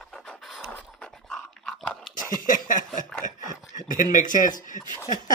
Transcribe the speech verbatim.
Didn't make sense.